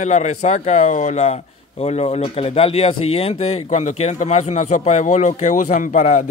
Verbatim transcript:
La resaca o, la, o lo, lo que les da al día siguiente, cuando quieren tomarse una sopa de bolo que usan para